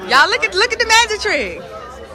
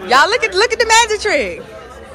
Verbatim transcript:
Y'all look at look at the magic trick.